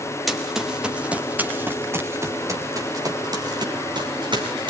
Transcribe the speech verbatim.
(no speech)